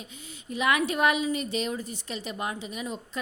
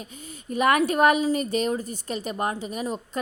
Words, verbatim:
ఇలాంటి వాళ్ళని దేవుడు తీసుకెళ్తే బాగుంటుంది. కానీ ఒక్క